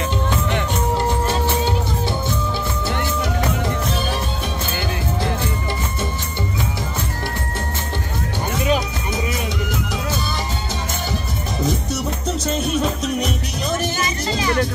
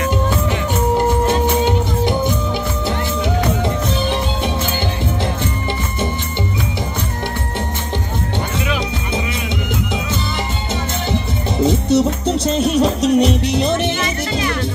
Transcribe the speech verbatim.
वक्त चाहिए वक्त में भी और